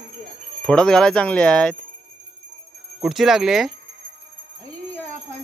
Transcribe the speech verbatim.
फोडात घालायला चांगले आहेत. कुठची लागले?